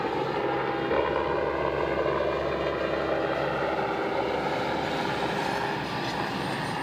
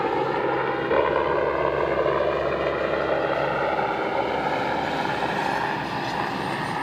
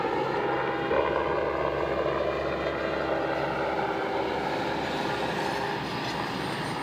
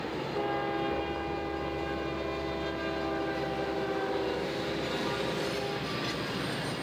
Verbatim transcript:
(no speech)